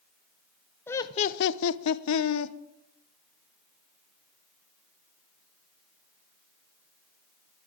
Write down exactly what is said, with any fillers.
(no speech)